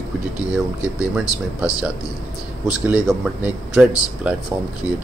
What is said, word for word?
Liquidity है उनके payments में फंस जाती है। उसके लिए गवर्नमेंट ने एक ट्रेड्स प्लेटफॉर्म क्रिएट